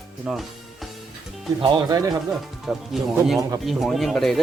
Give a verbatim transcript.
พี่น้อง ที่เผาใส่ได้ครับเด้อ กับยี่ห้อยังยี่ห้อยังกระเด